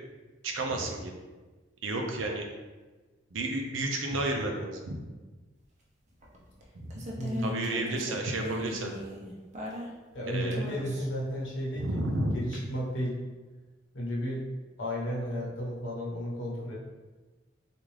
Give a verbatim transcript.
Çıkamazsın ki. Yok yani. Bir, bir üç gün daha yürümen lazım. Tabii yürüyebilirsen, şey yapabilirsen. Yani ee, en zaten şey değil ki, geri çıkmak değil. Önce bir ailen hayatta mı falan onu kontrol et.